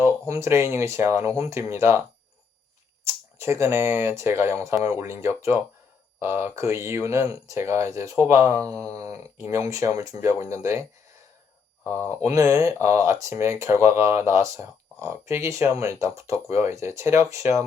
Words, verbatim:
홈트레이닝을 지향하는 홈트입니다. 최근에 제가 영상을 올린 게 없죠. 어, 그 이유는 제가 이제 소방 임용시험을 준비하고 있는데 어, 오늘 어, 아침에 결과가 나왔어요. 어, 필기시험은 일단 붙었고요. 이제 체력시험